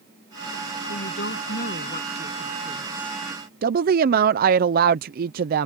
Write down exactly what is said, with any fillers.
You don't know what taken place. Double the amount I had allowed to each of them